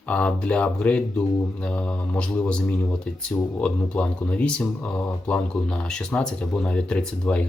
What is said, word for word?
А для апгрейду можливо замінювати цю одну планку на вісім, планкою на шістнадцять або навіть тридцять два ігри.